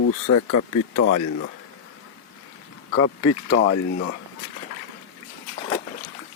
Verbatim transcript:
Усе капітально. Капітально.